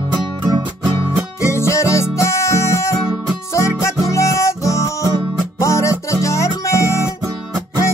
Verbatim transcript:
Quisiera estar cerca a tu lado para estrellarme